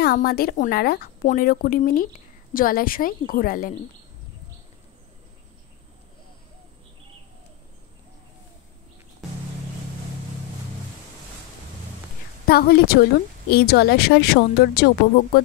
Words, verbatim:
আমাদের ওনারা পনেরো কুড়ি মিনিট জলাশয় ঘোরালেন। তাহলে চলুন এই জলাশয়ের সৌন্দর্য উপভোগ